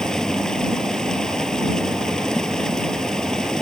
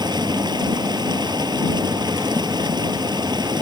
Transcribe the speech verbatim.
(no speech)